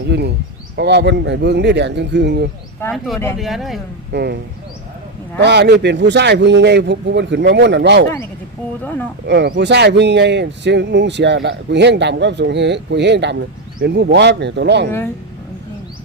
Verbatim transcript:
อยู่นี่เพราะว่าเพิ่นไปเบิ่งนี่แดงครึ่งๆอยู่ตามตัวแดงเลยอือก็อันนี้เป็นผู้ชายผู้ยังไงผู้เพิ่นขึ้นมาม่วนนั่นเว้าใช่นี่ก็สิปูตัวเนาะเออผู้ชายผู้ยังไงเสียงนุ่งเสียละผู้แห้งดำกับส่งผู้แห้งดำเป็นผู้บอกนี่ตัวร้อง